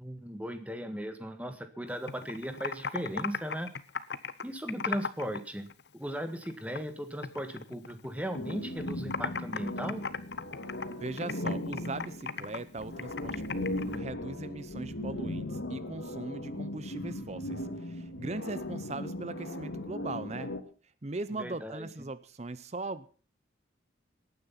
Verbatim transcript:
Hum, boa ideia mesmo. Nossa, cuidar da bateria faz diferença, né? E sobre o transporte? Usar bicicleta ou transporte público realmente reduz o impacto ambiental? Veja só, usar bicicleta ou transporte público reduz emissões de poluentes e consumo de combustíveis fósseis, grandes responsáveis pelo aquecimento global, né? Mesmo adotando essas Verdade. opções, só